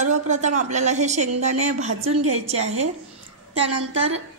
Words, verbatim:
सर्वप्रथम आपल्याला हे शेंगदाणे भाजून घ्यायचे आहे। त्यानंतर